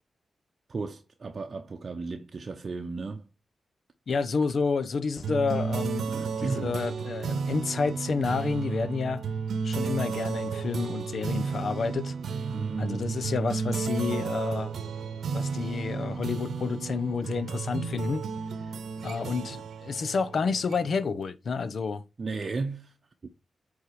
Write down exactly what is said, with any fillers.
postapokalyptischer Film, ne? Ja, so, so, so diese, ähm, diese äh, Endzeit-Szenarien, die werden ja schon immer gerne in Filmen und Serien verarbeitet. Also das ist ja was, was sie, äh, was die äh, Hollywood-Produzenten wohl sehr interessant finden. Äh, und es ist auch gar nicht so weit hergeholt, ne? Also Nee.